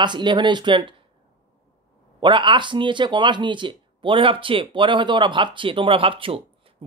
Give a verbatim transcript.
class ইলেভেনের student, ওরা arts নিয়েছে, কমার্স নিয়েছে, পরে ভাবছে পরে হয়তো ওরা ভাবছে তোমরা ভাবছো